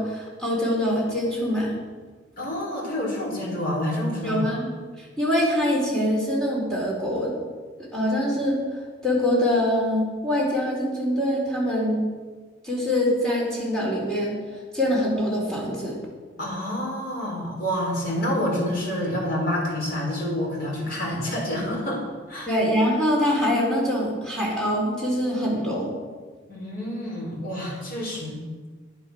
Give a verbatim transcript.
欧洲的建筑嘛。哦，它有这种建筑啊，我还真不知道。有吗？因为它以前是那种德国，好像是德国的外交还是军队，他们就是在青岛里面建了很多的房子。哦，哇塞，那我真的是要把它 mark 一下，就是我可能要去看一下这样。对，然后它还有那种海鸥，就是很多。嗯，哇，确实。